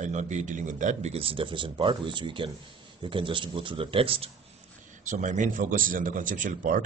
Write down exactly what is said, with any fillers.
I'll not be dealing with that because it's the definition part, which we can you can just go through the text. So my main focus is on the conceptual part